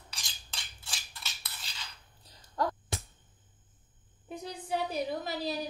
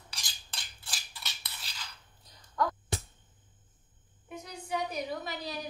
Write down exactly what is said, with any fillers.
त्यसपछि साथीहरू मैले